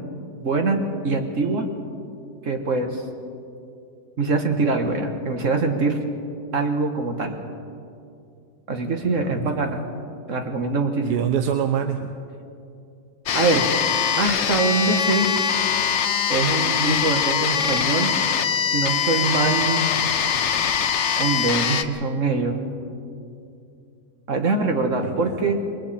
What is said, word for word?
buena y antigua que pues me hiciera sentir algo ya, que me hiciera sentir algo como tal. Así que sí, es, es bacana, te la recomiendo ¿Y muchísimo. dónde son los manes? A ver, hasta donde sé, es un libro de texto en español, si no estoy mal, hombre, no sé si son ellos. A ver, déjame recordar, porque